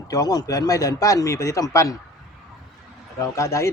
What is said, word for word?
จองวางเผือนไม่เดินป้านมีปฏิสัมพันธ์เราก็ได้